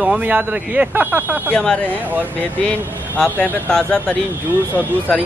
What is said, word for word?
तो हम याद रखिए ये हमारे हैं और बेहतरीन आप कहें पे ताज़ा तरीन जूस और दूध सारी